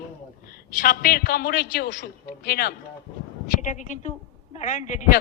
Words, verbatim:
সাপের কামড়ের যে ওষুধ ভেনাম, সেটাকে কিন্তু নারায়ণ রেড্ডিরা